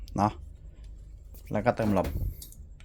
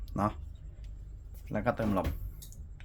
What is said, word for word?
เนาะแล้วก็เติมลม